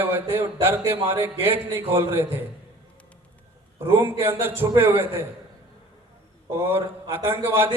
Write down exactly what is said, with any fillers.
हुए थे, डर के मारे गेट नहीं खोल रहे थे, रूम के अंदर छुपे हुए थे और आतंकवादी